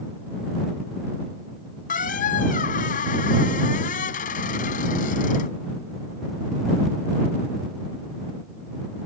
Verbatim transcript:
(no speech)